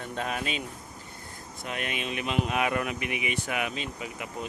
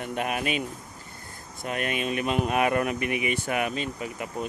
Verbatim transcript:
Tandahanin. Sayang yung limang araw na binigay sa amin pagtapos.